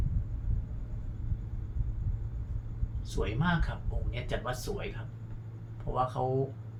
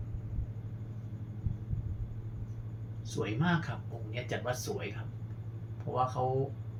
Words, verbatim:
สวยมากครับองค์นี้จัดว่าสวยครับเพราะว่าเขา